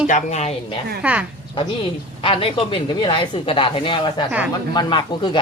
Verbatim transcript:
จำง่ายเห็นไหมค่ะก็มีอ่านในคอมเมนต์ก็มีหลายสื่อกระดาษให้แน่ว่าสัตว์มันมันมักก็คือ